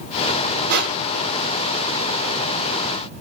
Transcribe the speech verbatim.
(no speech)